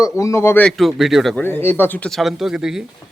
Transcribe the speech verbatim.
অন্যভাবে একটু ভিডিওটা করি। এই বাছুরটা ছাড়েন তো দেখি।